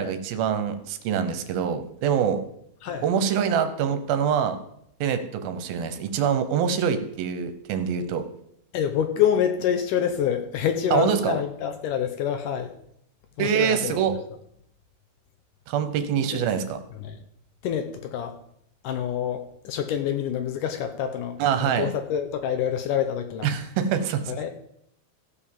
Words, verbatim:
が一番好きなんですけど、でも、はい。面白いなって思ったのは、テネットかもしれないですね。一番面白いっていう点で言うと。え、僕もめっちゃ一緒です。一あ、本当です番好きなのインか？ターステラーですけど、はい。面白いえー、なってすごっ。思いました。完璧に一緒じゃないですか。よね。テネットとか、あのー初見で見るの難しかった後の、あ、あの考はい。察とかいろいろ調べた時の、そうそう。あれ